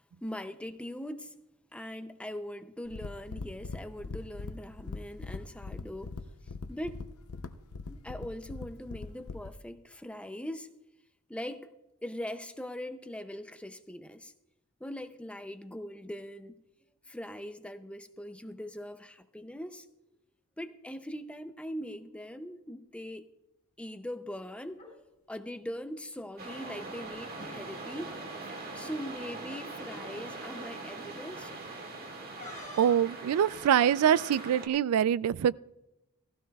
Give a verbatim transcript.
Multitudes, and I want to learn. Yes, I want to learn ramen and sardo, but I also want to make the perfect fries, like restaurant level crispiness. Or like light golden fries that whisper you deserve happiness. But every time I make them, they either burn or they turn soggy like they need therapy. So maybe fries are my Everest. Oh, you know, fries are secretly very difficult